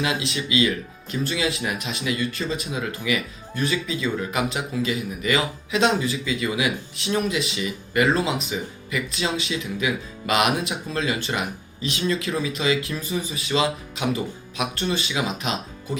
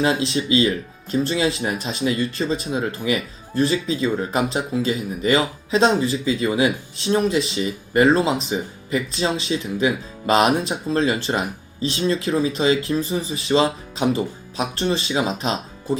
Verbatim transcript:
지난 이십이일 김중현 씨는 자신의 유튜브 채널을 통해 뮤직비디오를 깜짝 공개했는데요. 해당 뮤직비디오는 신용재 씨, 멜로망스, 백지영 씨 등등 많은 작품을 연출한 이십육 킬로미터의 김순수 씨와 감독 박준우 씨가 맡아